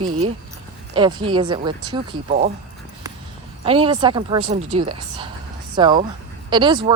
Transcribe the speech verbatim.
be if he isn't with two people. I need a second person to do this. So it is work.